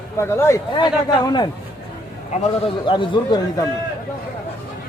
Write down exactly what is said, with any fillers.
পাগল এই কাকা শুনেন আমার কথা আমি জোর করে নিতাম না